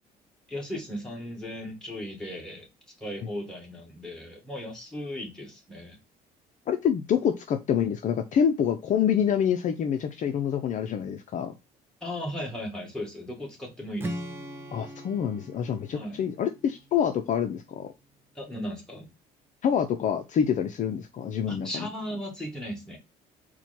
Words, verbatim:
安いですね。さんぜんちょいで使い放題なんで、まあ安いですね。あれってどこ使ってもいいんですか？なんか店舗がコンビニ並みに最近めちゃくちゃいろんなとこにあるじゃないですか。ああ、はいはいはい、そうです。どこ使ってもいいです。あ、そうなんです。あ、じゃあめちゃはい。くちゃいい。あれってシャワーとかあるんですか？あ、な、なんですか？シャワーとかついてたりするんですか、ジムのあ、中に。シャワーはついてないですね。